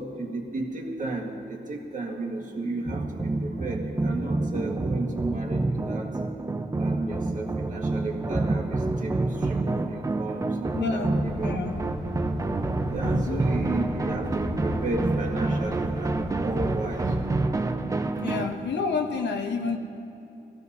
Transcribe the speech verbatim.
they, they, they take time. They take time, you know. So you have to be prepared. You cannot uh, go into marriage without planning yourself financially, without having a stable stream of income, stuff like that. Yeah, You know. yeah. Yeah. So you, you have to be prepared financially and otherwise. You know. Yeah, you know one thing I even